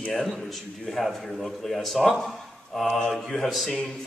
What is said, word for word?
which you do have here locally, I saw. Uh, you have seen